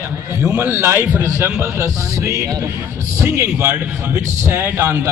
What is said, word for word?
Human life resembles the sweet singing bird which sat on the